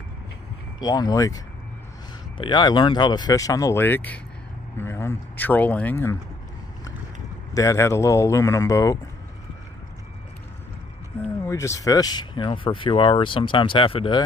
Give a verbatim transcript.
long lake. But yeah, I learned how to fish on the lake, you know, trolling, and Dad had a little aluminum boat. And we just fish, you know, for a few hours, sometimes half a day.